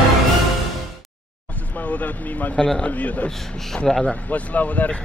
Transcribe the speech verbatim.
خلنا وش هذا؟